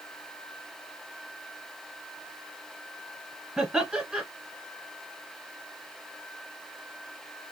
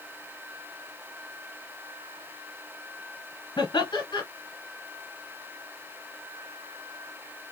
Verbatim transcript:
(no speech)